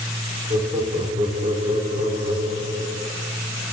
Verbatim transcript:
(no speech)